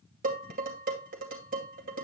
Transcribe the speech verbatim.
(no speech)